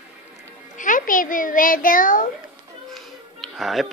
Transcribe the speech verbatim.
Hi, baby Riddle. Hi.